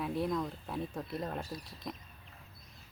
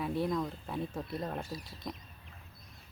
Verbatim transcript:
தாண்டியே நான் ஒரு தனி தொட்டியில் வளர்த்துக்கிட்டு இருக்கேன்.